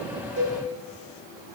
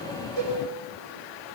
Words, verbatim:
(no speech)